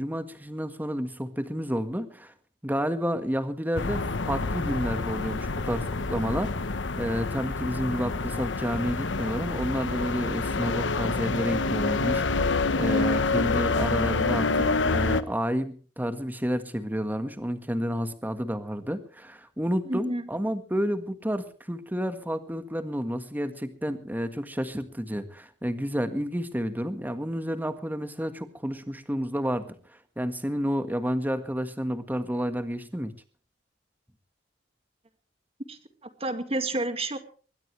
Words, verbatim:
Cuma çıkışından sonra da bir sohbetimiz oldu. Galiba Yahudilerde farklı günlerde oluyormuş bu tarz kutlamalar. Ee, tabii ki bizim gibi abdest camiye gitmiyorlar ama onlar da böyle sinagog tarzı evlere gitmiyorlarmış. Ee, kendi aralarında artık e, ayip tarzı bir şeyler çeviriyorlarmış. Onun kendine has bir adı da vardı. Hı Unuttum hı. ama böyle bu tarz kültürel farklılıkların olması gerçekten e, çok şaşırtıcı, e, güzel, ilginç de bir durum. Ya bunun üzerine Apo'yla mesela çok konuşmuşluğumuz da vardır. Yani senin o yabancı arkadaşlarına bu tarz olaylar geçti mi hiç? İşte hatta bir kez şöyle bir şey oldu.